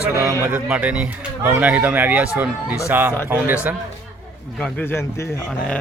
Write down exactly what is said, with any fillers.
મદદ માટેની ભાવનાથી તમે આવ્યા છો દિશા ફાઉન્ડેશન ગાંધી જયંતિ અને